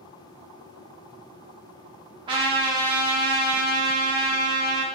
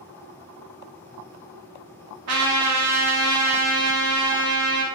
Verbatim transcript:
(no speech)